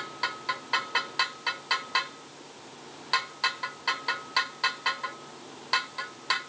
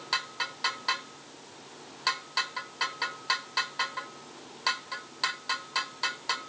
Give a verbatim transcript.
(no speech)